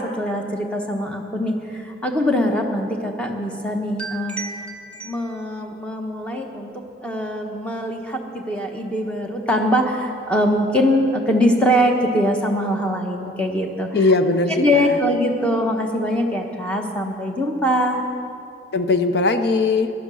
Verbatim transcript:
setelah cerita sama aku nih, aku berharap nanti Kakak bisa nih, eee, me memulai untuk, eee, melihat gitu ya ide baru tanpa, eee, mungkin, eee, ke-distract gitu ya sama hal-hal lain kayak gitu. Iya bener Oke sih, deh Kak. kalau gitu, makasih banyak ya Kak, sampai jumpa. Sampai jumpa lagi.